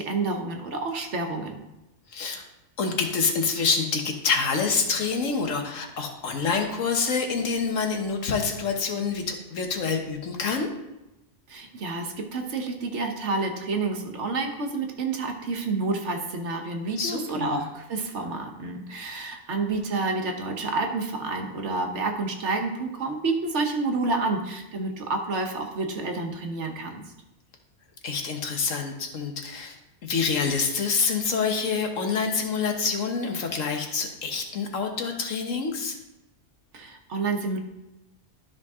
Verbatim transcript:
Änderungen oder auch Sperrungen. Und gibt es inzwischen digitales Training oder auch Online-Kurse, in denen man in Notfallsituationen virtu- virtuell üben kann? Ja, es gibt tatsächlich digitale Trainings- und Online-Kurse mit interaktiven Notfallszenarien, Videos oder Super. auch Quizformaten. Anbieter wie der Deutsche Alpenverein oder berg und steigen punkt com bieten solche Module an, damit du Abläufe auch virtuell dann trainieren kannst. Echt interessant. Und wie realistisch sind solche Online-Simulationen im Vergleich zu echten Outdoor-Trainings? Online-Simulationen